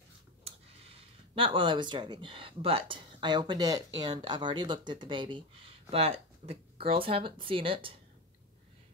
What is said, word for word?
Not while I was driving, but I opened it and I've already looked at the baby, but the girls haven't seen it.